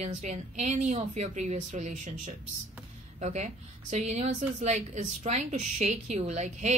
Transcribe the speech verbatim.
in any of your previous relationships. Okay, so universe is like is trying to shake you like, hey,